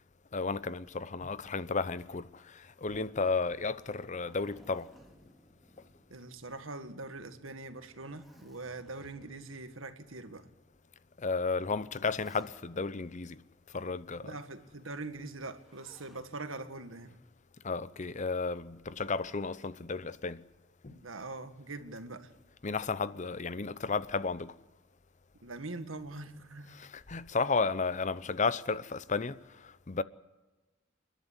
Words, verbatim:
آه، وانا كمان بصراحه انا اكتر حاجه متابعها يعني كوره. قول لي انت، ايه اكتر دوري بتتابعه؟ الصراحة الدوري الأسباني برشلونة، ودوري إنجليزي فرق كتير بقى. آه، اللي هو ما بتشجعش يعني حد في الدوري الانجليزي بتتفرج؟ اه. لا، في في الدوري الإنجليزي لا، بس بتفرج على كله يعني. آه، اوكي. آه، انت بتشجع برشلونه اصلا في الدوري الاسباني؟ لا، اه جدا بقى. مين احسن حد يعني، مين اكتر لاعب بتحبه عندكم؟ لامين طبعا. بصراحه انا انا ما بشجعش فرق في اسبانيا.